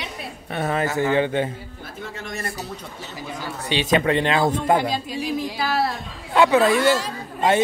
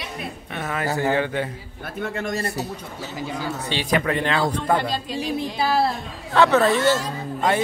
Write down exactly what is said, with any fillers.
Ay, sí, divierte. Lástima que no viene con mucho tiempo. Sí, siempre viene ajustada. Limitada. Ah, pero ahí de... Ahí